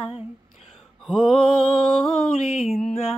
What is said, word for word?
holy night.